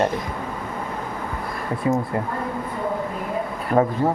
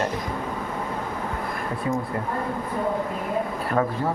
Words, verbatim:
Attention, c'est là que je viens.